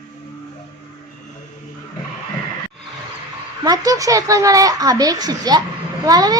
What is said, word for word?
മറ്റു ക്ഷേത്രങ്ങളെ അപേക്ഷിച്ച് വളരെ